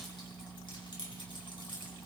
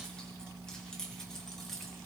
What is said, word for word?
(no speech)